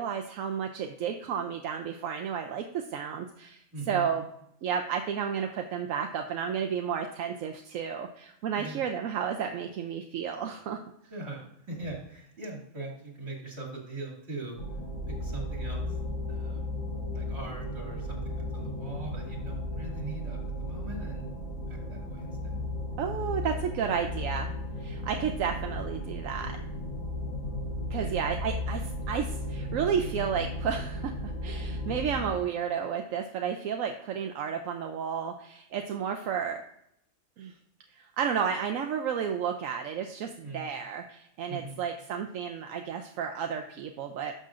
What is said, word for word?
realized how much it did calm me down before I knew I liked the sound. Mm-hmm. So yeah, I think I'm going to put them back up, and I'm going to be more attentive too. When I hear them, how is that making me feel? Yeah, yeah, yeah. Perhaps you can make yourself a deal too. Pick something else, um, like art or something that's on the wall that you don't really need up at the moment, and pack that away instead. Oh, that's a good idea. I could definitely do that. Because, yeah, I, I, I, I really feel like, maybe I'm a weirdo with this, but I feel like putting art up on the wall, it's more for, I don't know, I, I never really look at it. It's just Mm. there. And it's Mhm. like something, I guess, for other people, but